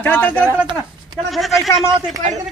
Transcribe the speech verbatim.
चला चला चला चला चला, घरी काही काम होते.